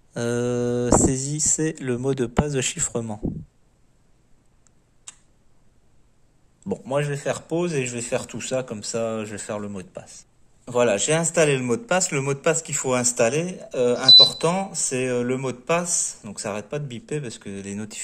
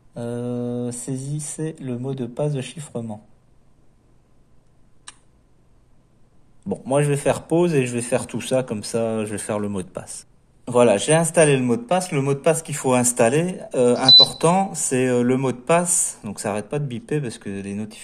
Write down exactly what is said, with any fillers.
Euh, saisissez le mot de passe de chiffrement. Bon, moi je vais faire pause et je vais faire tout ça, comme ça je vais faire le mot de passe. Voilà, j'ai installé le mot de passe. Le mot de passe qu'il faut installer, euh, important, c'est euh, le mot de passe. Donc ça arrête pas de biper parce que les notifications